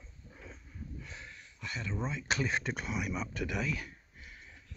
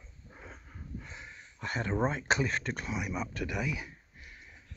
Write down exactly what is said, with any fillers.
I had a right cliff to climb up today.